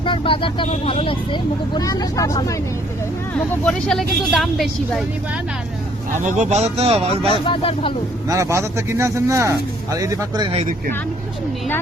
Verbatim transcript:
আপনার বাজারটা আমার ভালো লাগছে। মুগো বরিশালে ভালো নেই, মুগো বরিশালে কিন্তু দাম বেশি ভাই। আমাগো বাজার তো বাজার ভালো না, বাজারটা কিনে আছেন না, আর এই যে ভাগ করে খাই দেখেন।